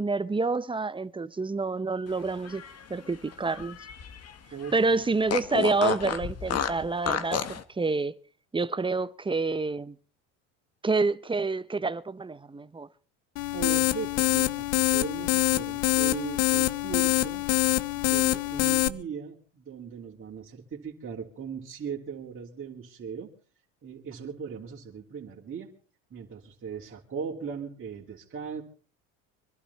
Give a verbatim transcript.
nerviosa, entonces no, no logramos certificarnos. Pero sí me gustaría volverla a intentar, la verdad, porque yo creo que, que, que, que ya lo puedo manejar mejor. Donde nos van a certificar con siete horas de buceo. Eh, eso lo podríamos hacer el primer día, mientras ustedes se acoplan, eh, descansan.